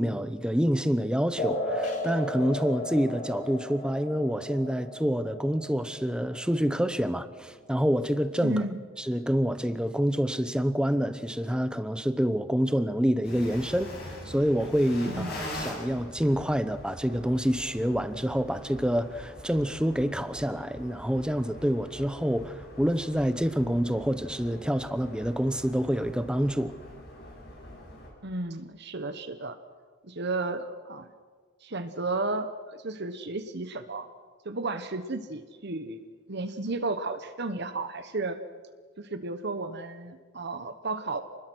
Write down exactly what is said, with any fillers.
没有一个硬性的要求，但可能从我自己的角度出发，因为我现在做的工作是数据科学嘛，然后我这个证可能是跟我这个工作是相关的，其实它可能是对我工作能力的一个延伸，所以我会呃想要尽快的把这个东西学完之后，把这个证书给考下来，然后这样子对我之后无论是在这份工作或者是跳槽到别的公司都会有一个帮助。嗯，是的，是的。我觉得啊，选择就是学习什么，就不管是自己去联系机构考证也好，还是就是比如说我们呃报考